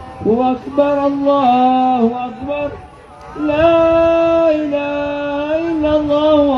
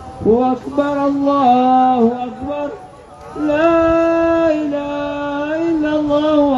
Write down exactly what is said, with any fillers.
أكبر الله أكبر لا إله إلا الله.